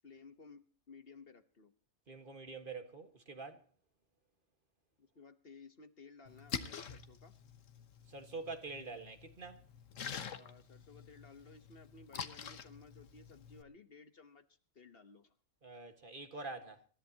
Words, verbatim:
Flame को medium पे रख लो। फ्लेम को मीडियम पे रखो। उसके बाद उसके बाद तेल, इसमें तेल डालना है सरसों का। सरसों का तेल डालना है। कितना? सरसों का तेल डाल लो। इसमें अपनी बड़ी वाली चम्मच होती है सब्जी वाली, डेढ़ चम्मच तेल डाल लो। अच्छा, एक और आधा